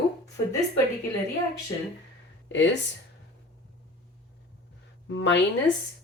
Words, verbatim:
for this particular reaction is minus